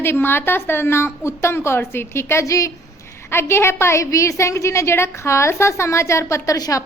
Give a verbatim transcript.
ਦੇ ਮਾਤਾ ਦਾ ਨਾਮ ਉੱਤਮ ਕੌਰ ਸੀ। ਠੀਕ ਹੈ ਜੀ। ਅੱਗੇ ਹੈ ਭਾਈ ਵੀਰ ਸਿੰਘ ਜੀ ਨੇ ਜਿਹੜਾ ਖਾਲਸਾ ਸਮਾਚਾਰ ਪੱਤਰ ਛਾਪ